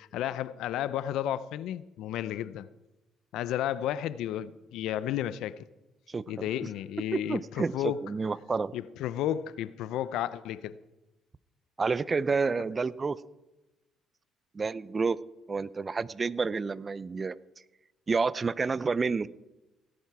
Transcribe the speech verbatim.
الاعب العب واحد اضعف مني ممل جدا. عايز العب واحد ي- يعمل لي مشاكل، شكرا. يضايقني، يبروفوك شكرا، محترم. يبروفوك يبروفوك عقلي كده. على فكرة ده ده الجروث، ده الجروث. هو انت ما حدش بيكبر غير لما ي- يقعد في مكان اكبر منه.